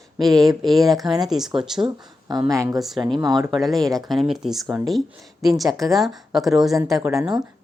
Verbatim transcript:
మీరు ఏ ఏ రకమైన తీసుకోవచ్చు. మ్యాంగోస్లోని మామిడి పళ్ళలో ఏ రకమైన మీరు తీసుకోండి. దీన్ని చక్కగా ఒక రోజంతా కూడాను